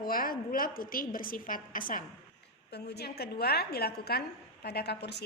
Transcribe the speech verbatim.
bahwa gula putih bersifat asam. Pengujian kedua dilakukan pada kapur siram.